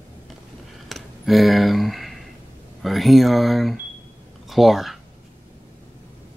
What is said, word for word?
and a Heon Clar.